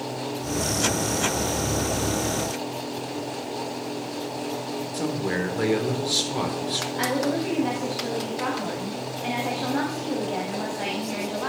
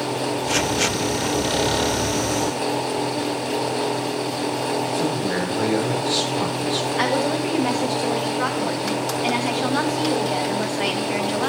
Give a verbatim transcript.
So weirdly smart. I will deliver your message to Lady Throckmorton, and as I shall not see you again unless I enter into